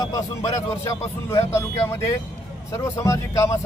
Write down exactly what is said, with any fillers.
पासून बऱ्याच वर्षापासून लोहा तालुक्यामध्ये सर्व सामाजिक कामासाठी